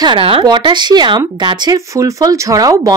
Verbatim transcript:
ছাড়া পটাশিয়াম গাছের ফুল ফল ঝরাও